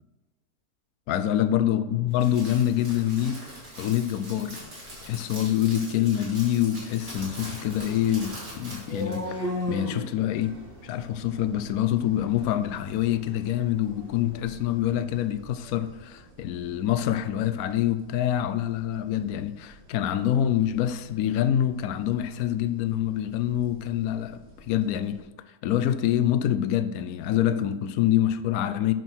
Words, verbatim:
وعايز اقول لك برضو برضو جامده جدا دي، اغنيه جبار. تحس هو بيقول الكلمه دي وتحس ان صوته كده ايه، يعني يعني شفت اللي هو ايه، مش عارف اوصف لك، بس اللي هو صوته بيبقى مفعم بالحيويه كده جامد، وبيكون تحس ان هو بيقولها كده بيكسر المسرح اللي واقف عليه وبتاع. ولا لا لا بجد يعني، كان عندهم مش بس بيغنوا، كان عندهم احساس جدا ان هم بيغنوا. كان لا لا بجد يعني، اللي هو شفت ايه مطرب بجد يعني. عايز اقول لك ام كلثوم دي مشهوره عالميا.